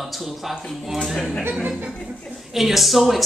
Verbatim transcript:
Two o'clock in the morning, and you're so excited.